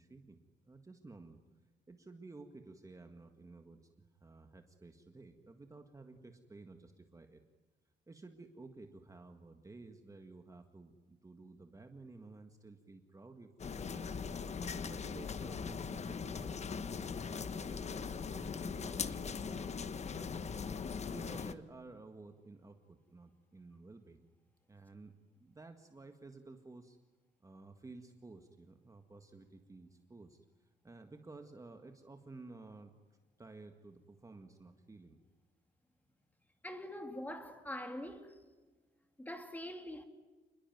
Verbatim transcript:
feeling, uh, just normal. It should be okay to say I'm not in a good uh, headspace today uh, without having to explain or justify it. It should be okay to have uh, days where you have to, to do the bare minimum and still feel proud of yourself. Resources are uh, worth in output, not in well-being, and that's why physical force uh, feels forced. You know, uh, positivity feels forced uh, because uh, it's often uh, tied to the performance, not healing. And you know what's ironic? The same people